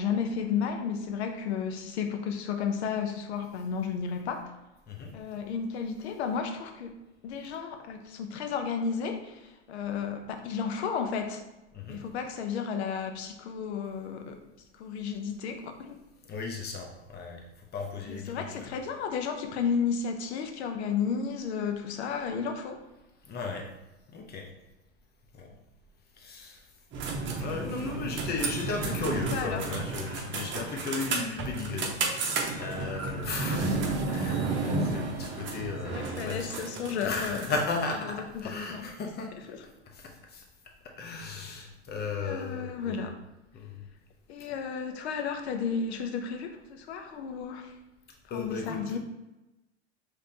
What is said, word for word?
jamais fait de mal, mais c'est vrai que si c'est pour que ce soit comme ça euh, ce soir, bah non, je n'irai pas. Mhm. Euh, et une qualité, bah moi je trouve que des gens euh, qui sont très organisés, euh, bah, il en faut en fait. Il ne faut Mhm. pas que ça vire à la psycho, euh, psychorigidité, quoi. Oui, c'est ça. Ouais, faut pas imposer Et les c'est vrai que c'est trucs. très bien, hein, des gens qui prennent l'initiative, qui organisent, euh, tout ça, il en faut. Ouais, ouais. Ok. Bon. Ouais, non, non, mais j'étais, j'étais un peu curieux, Bah quoi. alors. Ouais, je- j'étais un peu curieux du, du pédigré. Euh, ce côté. C'est vrai que ça Euh, laisse songeur. Euh, euh, voilà. Et euh, toi alors, t'as des choses de prévues pour ce soir ou pour euh, bah, le écoute, samedi?